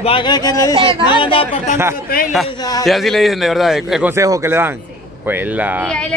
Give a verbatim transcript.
Y así le dicen de verdad el, el consejo que le dan. Pues la...